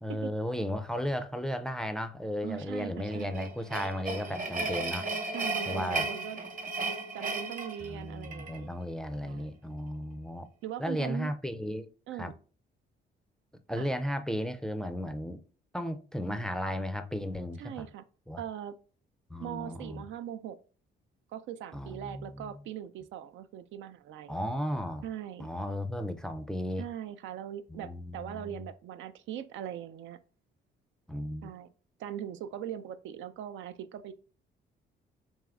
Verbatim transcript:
เออผู้หญิงว่าเขาเลือกเขาเลือกได้เนาะเออจะเรียนหรือไม่เรียนอะไรผู้ชายบางทีก็แบบจำเป็นเนาะใช่เพราะว่าแบบบางคนก็จำเป็นต้องเรียนอะไรอย่างเงี้ยเรียนต้องเรียนอะไรอย่างนี้อ๋อหรือว่าแล้วเรียนบางคนห้าปีเออครับเรียนห้าปีนี่คือเหมือนเหมือนต้องถึงมหาลัยไหมครับปีหนึ่งใช่ใช่ปะค่ะหรือว่าเอ่ออ๋มสี่มอห้ามหกก็คือสามอ๋อปีแรกแล้วก็ปีหนึ่งปีสองก็คือที่มหาลัยอ๋อใช่ อ๋อเออเพิ่มอีกสองปีใช่ค่ะเราอืแบบแต่ว่าเราเรียนแบบมวันอาทิตย์อะไรอย่างเงี้ยอืใช่มจันทร์ถึงศุกร์ก็ไปเรียนปกติแล้วก็วันอาทิตย์ก็ไป